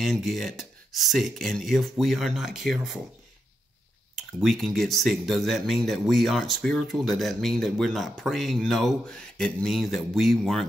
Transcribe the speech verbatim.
and get sick. And if we are not careful, we can get sick. Does that mean that we aren't spiritual? Does that mean that we're not praying? No, it means that we weren't